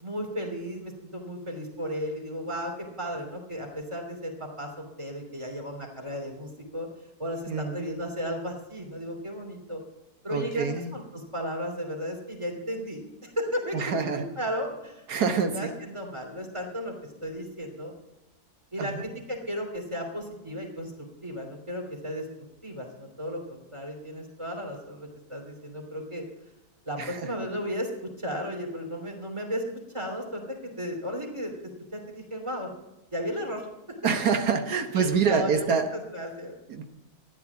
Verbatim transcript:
Muy feliz, me siento muy feliz por él, y digo: "Guau, qué padre", ¿no? Que a pesar de ser papá soltero y que ya lleva una carrera de músico, ahora se está Sí. atreviendo a hacer algo así, ¿no? Digo: "Qué bonito". Pero oye, gracias Okey. por tus palabras, de verdad es que ya entendí. Me quedó muy claro que me está Sí. haciendo mal, no es tanto lo que estoy diciendo, y la Ajá. crítica quiero que sea positiva y constructiva, no quiero que sea destructiva, sino todo lo contrario, tienes toda la razón en lo que estás diciendo. Creo que la próxima vez lo voy a escuchar, oye, pero no me no me había escuchado, suerte que te ahora sí que te escuché a ti y dije: "Guau, ya vi el error". Pues mira, Guau, oye, está muchas gracias.